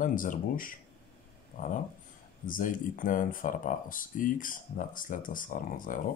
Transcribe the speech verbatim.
نزربوش فوالا زائد اثنان في أربعة أس إكس ناقص ثلاثة أصغر من زيرو